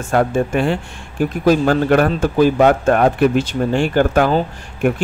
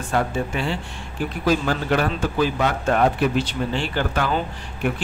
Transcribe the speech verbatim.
साथ देते हैं, क्योंकि कोई मनगढ़ंत कोई बात आपके बीच में नहीं करता हूँ, क्योंकि